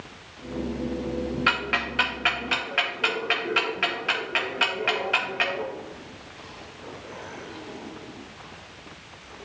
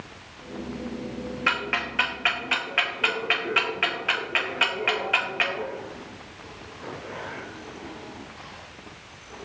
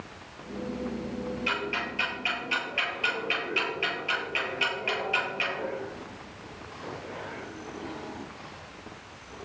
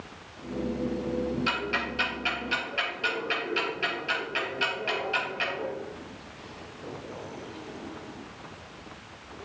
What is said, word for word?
(no speech)